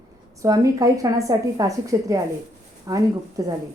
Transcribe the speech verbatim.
स्वामी काही क्षणासाठी काशी क्षेत्री आले आणि गुप्त झाले.